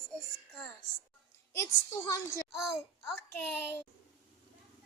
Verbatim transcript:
This is cost. It's two hundred. Oh, okay.